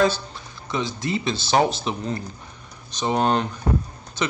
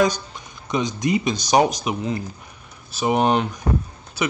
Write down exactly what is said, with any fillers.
because deep and salts the wound. So um, took